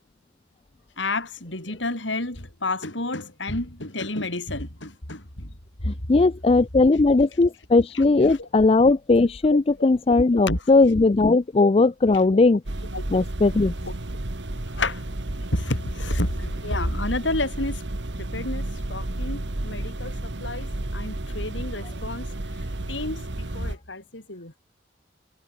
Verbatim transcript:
Apps, digital health, passports, and telemedicine. Yes, uh, telemedicine, especially, it allowed patients to consult doctors without overcrowding hospitals. Yeah, another lesson is preparedness, stocking, medical supplies, and training response teams before a crisis is.